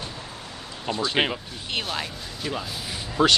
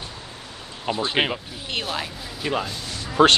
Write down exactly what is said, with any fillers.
Almost name. Eli. Eli. First